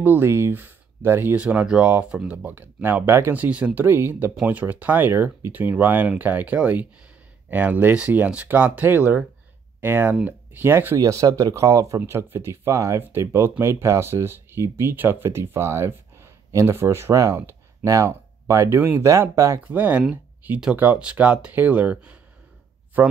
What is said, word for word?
believe that he is going to draw from the bucket. Now, back in season three, the points were tighter between Ryan and Kaya Kelly and Lacey and Scott Taylor, and he actually accepted a call-up from Chuck fifty-five. They both made passes. He beat Chuck fifty-five in the first round. Now, by doing that back then, he took out Scott Taylor